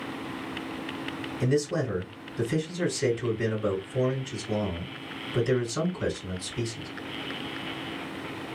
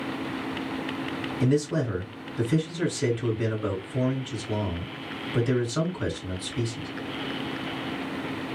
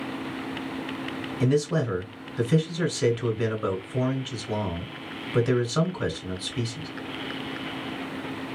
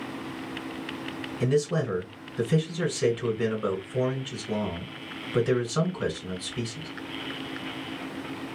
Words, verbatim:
In this letter, the fishes are said to have been about four inches long, but there is some question of species.